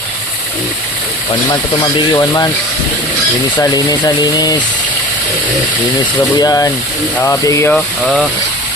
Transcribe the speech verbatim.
One month pa ito mga bigi, one month. Linis na, linis na, linis. Linis babuyan. Ah, bigi oh. Oh.